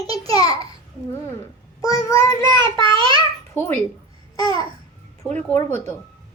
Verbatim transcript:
হুম ফুল বল না পায়া ফুল হ্যাঁ ফুল করব তো